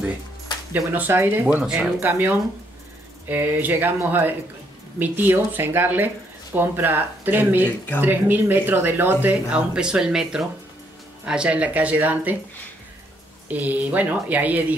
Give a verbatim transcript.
de, de Buenos Aires, Buenos en Aires. un camión. Eh, llegamos a... Mi tío, Sengarle, compra tres mil metros de lote a un peso el metro, allá en la calle Dante. Y bueno, y ahí